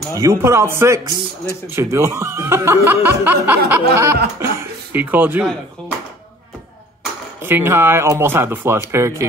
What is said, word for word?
No, you no, put no, out no, six. No, listen to do. He called you. King high almost had the flush. Pair king.